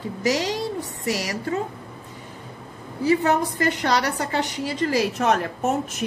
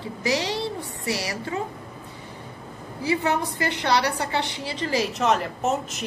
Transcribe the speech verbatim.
Aqui bem no centro. E vamos fechar essa caixinha de leite. Olha, pontinho.